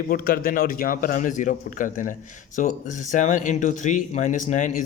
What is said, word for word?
Put कर देना और यहाँ पर हमने ज़ीरो पुट कर देना है। So seven into three minus nine is